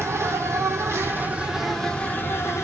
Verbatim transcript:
(no speech)